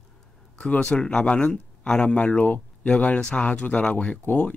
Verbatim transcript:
그것을 라반은 아람말로 여갈사하주다라고 했고